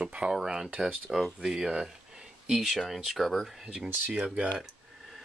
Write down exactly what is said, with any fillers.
Power on test of the uh, E-Shine scrubber. As you can see, I've got